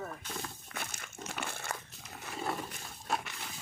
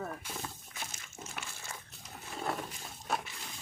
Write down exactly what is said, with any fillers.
(no speech)